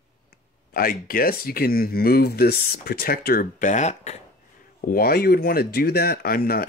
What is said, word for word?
I guess you can move this protector back. Why you would want to do that, I'm not